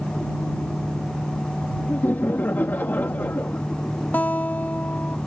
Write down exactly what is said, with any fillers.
(no speech)